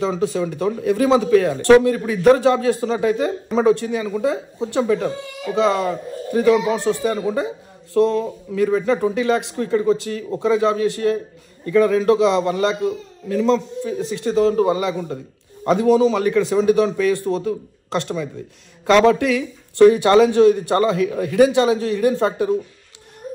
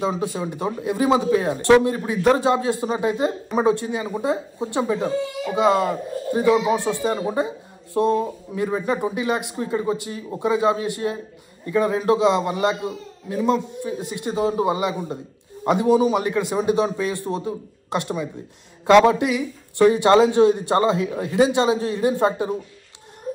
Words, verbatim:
Thousand to seventy thousand every month pay చేయాలి. So మీరు ఇప్పుడు ఇద్దరు జాబ్ చేస్తున్నట్టయితే పేమెంట్ వచ్చింది అనుకుంటే కొంచెం బెటర్, ఒక త్రీ థౌసండ్ పౌండ్స్ వస్తాయి అనుకుంటే. సో మీరు పెట్టిన ట్వంటీ ల్యాక్స్కు ఇక్కడికి వచ్చి ఒకరే జాబ్ చేసి ఇక్కడ రెంట్ ఒక one lakh minimum sixty thousand to one lakh ఉంటుంది. అది పోను మళ్ళీ ఇక్కడ సెవెంటీ థౌసండ్ పే చేస్తూ పోతూ కష్టమవుతుంది. కాబట్టి సో ఈ ఛాలెంజ్ ఇది చాలా హిడెన్ ఛాలెంజ్, హిడెన్ ఫ్యాక్టరు.